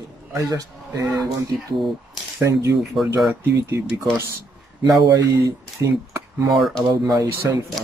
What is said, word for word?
I just uh, wanted to thank you for your activity because now I think more about myself.